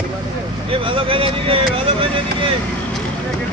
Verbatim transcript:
ভালো করে দিকে ভালো করে দিকে